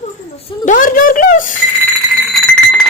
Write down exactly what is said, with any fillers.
Door door close.